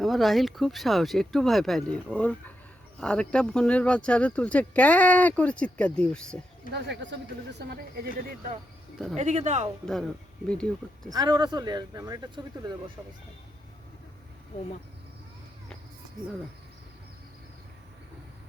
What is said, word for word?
আমার রাহিল খুব সাহসী, একটু ভয় পায়নি। ওর আরেকটা বোনের বাচ্চারে তুলছে, ক্যা করে চিৎকার দিয়ে উঠছে। এদিকে দাও, দাঁড়াও ভিডিও করতে। আর ওরা চলে আসবে, আমার একটা ছবি তুলে দেবো অবস্থায়। ও মা দাঁড়া,